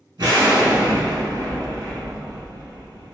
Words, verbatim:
(no speech)